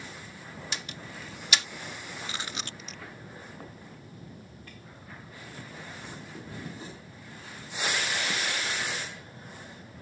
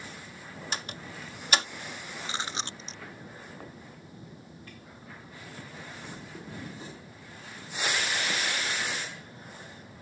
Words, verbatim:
(no speech)